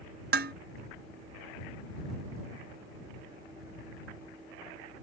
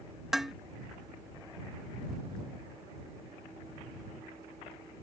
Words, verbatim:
(no speech)